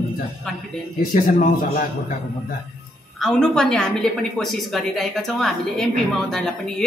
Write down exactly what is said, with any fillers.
हुन्छ कन्फिडेन्ट यो सेसनमा आउँछ होला गोर्खाको मुद्दा आउनुपर्ने हामीले पनि कोसिस गरिरहेका छौँ हामीले एमपी महोदयलाई पनि